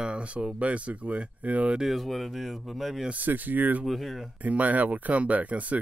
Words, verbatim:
So basically, you know, it is what it is. But maybe in six years we'll hear he might have a comeback in six.